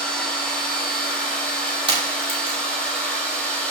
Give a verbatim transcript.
(no speech)